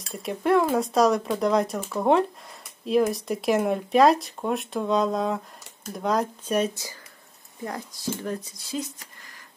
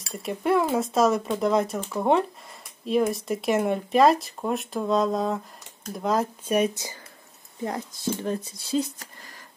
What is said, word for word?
таке пиво. В нас стали продавати алкоголь. І ось таке нуль п'ять коштувало двадцять п'ять чи двадцять шість.